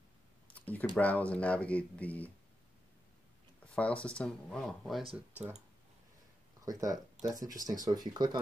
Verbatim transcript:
you could browse and navigate the file system. Wow, why is it uh, look like that? That's interesting. So if you click on